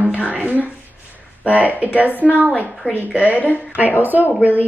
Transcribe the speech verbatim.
time, but it does smell like pretty good. I also really